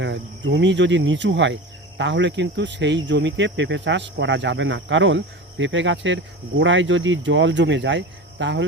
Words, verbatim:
জমি যদি নিচু হয় তাহলে কিন্তু সেই জমিতে পেঁপে চাষ করা যাবে না, কারণ পেঁপে গাছের গোড়ায় যদি জল জমে যায় তাহলে